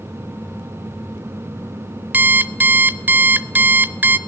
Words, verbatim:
(no speech)